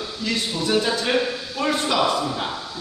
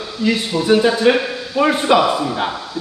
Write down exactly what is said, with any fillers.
이 조선 자체를 볼 수가 없습니다.